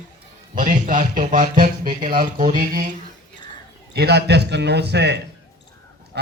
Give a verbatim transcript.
वरिष्ठ राष्ट्रीय उपाध्यक्ष बीके लाल कोहली जी, जिला अध्यक्ष कन्नौज से